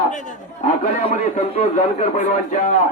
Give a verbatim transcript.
आखाड्यामध्ये Santosh Jankar पैलवानच्या